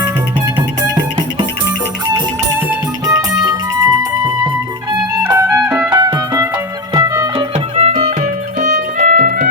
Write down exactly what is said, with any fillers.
(no speech)